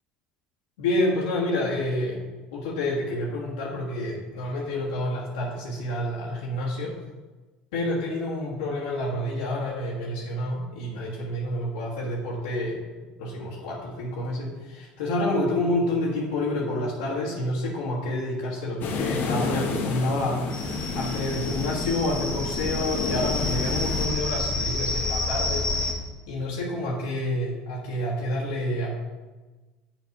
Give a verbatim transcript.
Bien, pues nada, mira, eh, justo te, te quería preguntar porque normalmente yo lo que hago en las tardes es ir al, al gimnasio, pero he tenido un problema en la rodilla ahora y me, me he lesionado y me ha dicho el médico que no puedo hacer deporte los próximos cuatro o cinco meses. Entonces ahora como que tengo un montón de tiempo libre por las tardes y no sé cómo a qué dedicárselo porque estaba muy acostumbrado a hacer gimnasio, a hacer boxeo y ahora pues me quedan un montón de horas libres en la tarde y no sé cómo a qué, a qué, a qué darle.